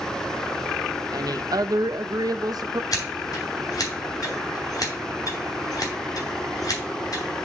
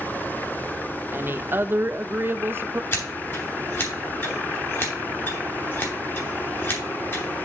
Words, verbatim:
Any other agreeable surprise?